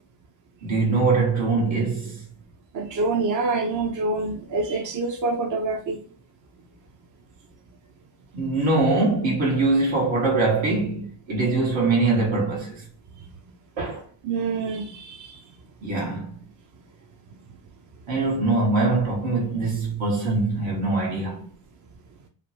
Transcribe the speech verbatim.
Do you know what a drone is? A drone, yeah, I know drone. It's, it's used for photography. No, people use it for photography. It is used for many other purposes. Hmm. Yeah, I don't know why I'm talking with this person. I have no idea.